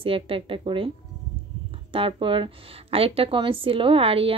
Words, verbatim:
একটা একটা করে। তারপর আরেকটা কমেন্ট ছিল আরিয়ান